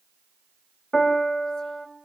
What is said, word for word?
(no speech)